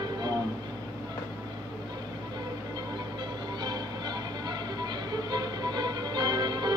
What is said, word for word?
Um,